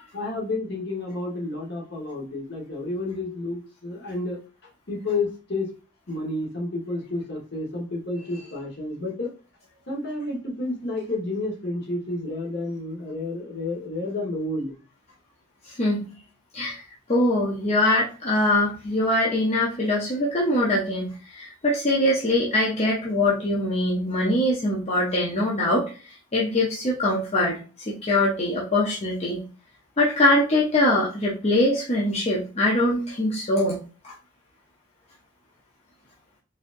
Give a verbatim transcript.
So I have been thinking about a lot of about this. Like everyone just looks uh, and uh, people chase money. Some people choose success. Some people choose passions. But uh, sometimes it feels like a genius friendships is rare than rare, rare, rare than the old. Hmm. Oh, you are uh, you are in a philosophical mode again. But seriously, I get what you mean. Money is important, no doubt. It gives you comfort, security, opportunity. But can't it uh, replace friendship? I don't think so.